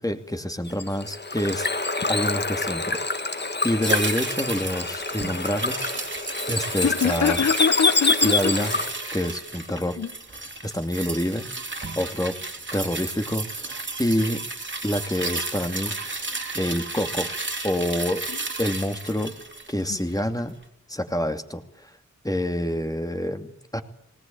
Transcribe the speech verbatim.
eh, que se centra más, que es alguien más de centro. Y de la derecha de los innombrables, este está Luis Ávila, que es un terror. Está Miguel Uribe, otro terrorífico. Y la que es para mí el coco o el monstruo que si gana se acaba esto. Eh, ah,